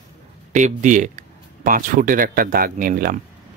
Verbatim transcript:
Tape দিয়ে পাঁচ ফুটের একটা দাগ নিয়ে নিলাম।